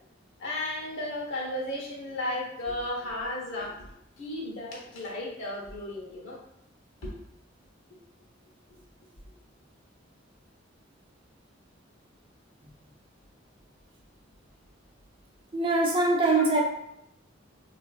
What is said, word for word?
And uh, conversation like uh, has uh, keep that light uh, glowing, you know. No, sometimes I